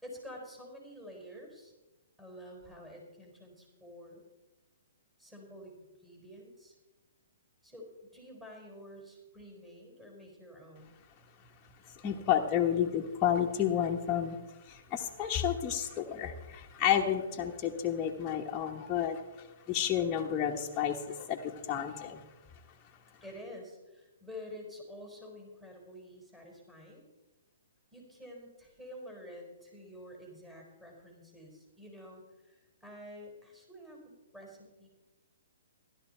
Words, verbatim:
It's got so many layers. I love how it can transform simple ingredients. So, do you buy yours pre-made or make your own? I bought a really good quality one from a specialty store. I've been tempted to make my own, but the sheer number of spices is a bit daunting. It is, but it's also incredibly satisfying. You can tailor it to your exact preferences. You know, I actually have a recipe